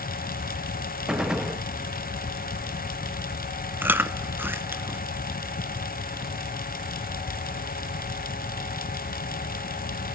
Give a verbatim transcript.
(no speech)